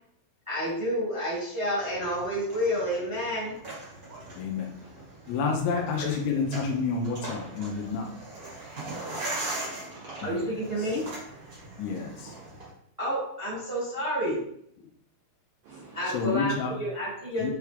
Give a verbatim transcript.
I do, I shall, and always will. Amen. Amen. Last night, asked you to get in touch with me on WhatsApp, and you did not. Are you speaking to me? Yes. Oh, I'm so sorry. I'm so glad you. I see you.